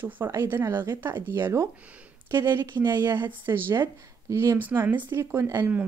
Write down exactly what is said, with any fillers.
توفر ايضا على الغطاء ديالو. كذلك هنايا هاد السجاد اللي مصنوع من السيليكون المونيوم